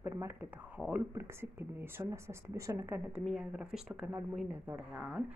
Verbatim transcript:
σούπερ μάρκετ haul που ξεκινήσω. Να σας θυμίσω να κάνετε μια εγγραφή στο κανάλι μου, είναι δωρεάν.